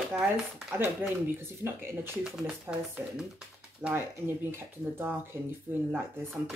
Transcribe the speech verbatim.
Guys, I don't blame you, because if you're not getting the truth from this person, like, and you're being kept in the dark and you're feeling like there's something